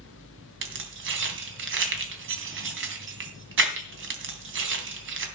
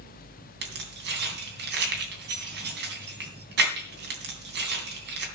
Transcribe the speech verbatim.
(no speech)